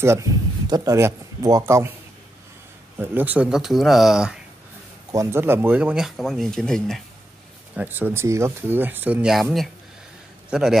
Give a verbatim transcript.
sườn rất là đẹp, bò cong. Đấy, nước sơn các thứ là còn rất là mới các bác nhé. Các bác nhìn trên hình này. Đấy, sơn xi các thứ, sơn nhám nhé, rất là đẹp.